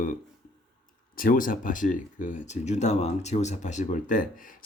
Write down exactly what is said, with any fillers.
그 제호사팟이 그 유다 왕 제호사팟이 볼 때